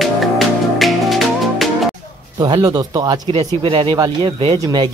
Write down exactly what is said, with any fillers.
तो हेलो दोस्तों, आज की रेसिपी रहने वाली है वेज मैगी।